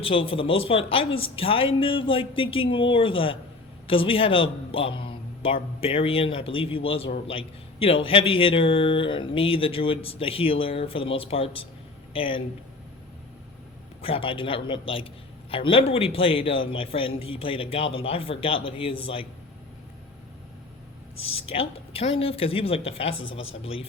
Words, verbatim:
So for the most part, I was kind of like thinking more of a, because we had a um, barbarian, I believe he was, or like, you know, heavy hitter, me, the druid, the healer for the most part, and crap, I do not remember, like, I remember what he played, uh, my friend, he played a goblin, but I forgot what he is, like, scout, kind of, because he was like the fastest of us, I believe.